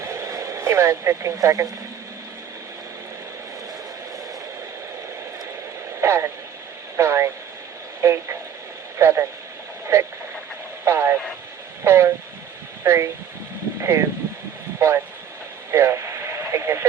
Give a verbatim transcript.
T minus fifteen seconds. ten, nine, eight, seven, six, five, four, three, two, one, zero. Ignition.